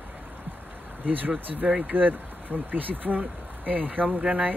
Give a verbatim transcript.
This rod is very good from Pisiphone and Helm granite.